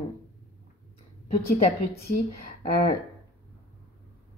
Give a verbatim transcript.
petit à petit, euh,